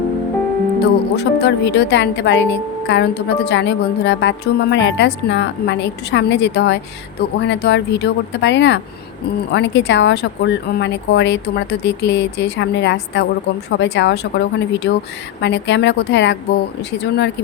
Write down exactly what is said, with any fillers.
তো ওসব তো আর ভিডিওতে আনতে পারিনি, কারণ তোমরা তো জানোই বন্ধুরা বাথরুম আমার অ্যাটাচড না, মানে একটু সামনে যেতে হয়, তো ওখানে তো আর ভিডিও করতে পারি না। অনেকে যাওয়া আসা মানে করে, তোমরা তো দেখলে যে সামনে রাস্তা ওরকম সবাই যাওয়া আসা করে, ওখানে ভিডিও মানে ক্যামেরা কোথায় রাখবো সেজন্য আর কি